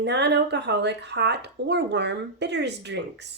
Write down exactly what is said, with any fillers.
non-alcoholic hot or warm bitters drinks.